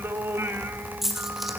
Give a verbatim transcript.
(no speech)